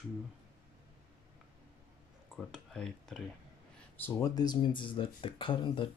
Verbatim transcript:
two got I three. So what this means is that the current that